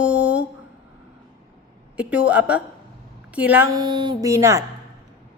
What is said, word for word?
itu apa? Kilang Binat.